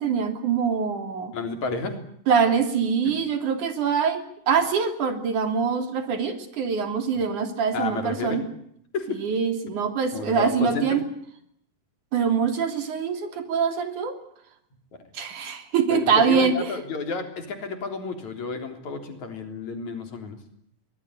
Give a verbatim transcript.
Tenían como ¿Planes de pareja? planes, sí, yo creo que eso hay. Ah, sí, por, digamos, referidos, que digamos, si de unas traes a Ah, una me persona. refiero. Sí, sí, no, pues Como así trabajo call lo center. tiene. Pero muchas sí se dice, ¿qué puedo hacer yo? Bueno, pero yo Está sí doy bien. plata. Yo, yo, es que acá yo pago mucho. Yo, digamos, pago ochenta mil el mes más o menos.